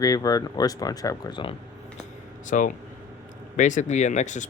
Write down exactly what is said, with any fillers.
Graveyard or Spawn Trap Card Zone. So basically an extra